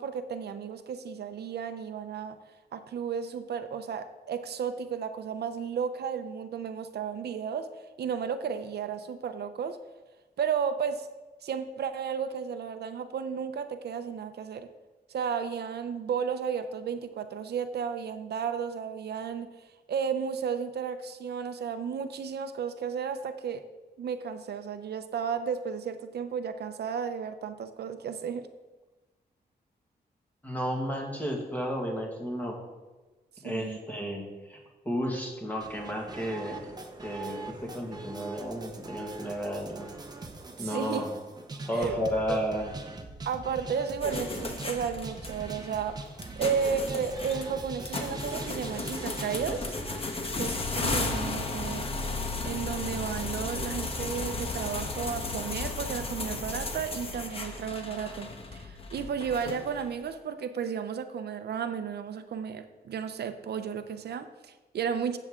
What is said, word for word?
porque tenía amigos que sí salían, iban a, a clubes súper, o sea, exóticos, la cosa más loca del mundo, me mostraban videos y no me lo creía, era súper locos, pero pues siempre hay algo que hacer, la verdad, en Japón nunca te quedas sin nada que hacer. O sea, habían bolos abiertos veinticuatro siete, habían dardos, habían eh, museos de interacción, o sea, muchísimas cosas que hacer hasta que me cansé, o sea, yo ya estaba después de cierto tiempo ya cansada de ver tantas cosas que hacer. No manches, claro, me imagino. Sí. Este, uff, no, que más que, que fuiste con diecinueve años, que tenías nueve años. Sí. No, todo para... Aparte de eso, igualmente, o sea, es muy chévere, o sea, eh, en Japón existe una cosa que se llama izakayas, que es eh, en donde van los, la gente de trabajo a comer porque la comida es barata y también el trabajo es barato. Y pues yo iba allá con amigos porque pues íbamos a comer ramen o íbamos a comer, yo no sé, pollo, lo que sea, y era muy